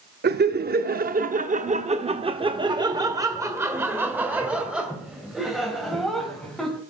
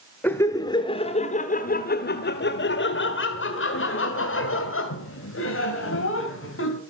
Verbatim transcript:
(no speech)